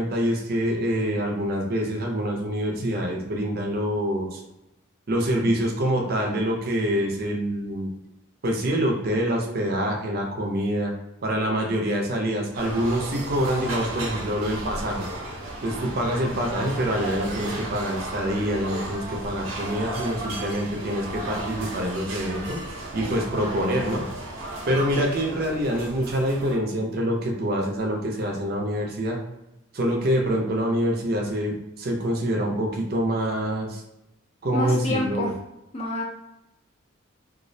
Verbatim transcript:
y es que eh, algunas veces algunas universidades brindan los, los servicios como tal de lo que es el, pues sí, el hotel, el hospedaje, la comida, para la mayoría de salidas. Algunos sí cobran, digamos, por ejemplo, lo del pasaje. Entonces tú pagas el pasaje, pero allá no tienes que pagar estadía, no tienes que pagar comida, sino simplemente tienes que participar en los eventos y pues proponer, ¿no? Pero mira que en realidad no es mucha la diferencia entre lo que tú haces a lo que se hace en la universidad. Solo que de pronto la universidad se, se considera un poquito más, ¿cómo Más decirlo? tiempo, más